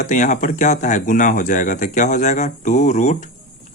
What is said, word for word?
तो यहाँ पर क्या होता है, गुना हो जाएगा, तो क्या हो जाएगा टू रूट